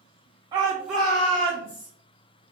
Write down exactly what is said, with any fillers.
Advance!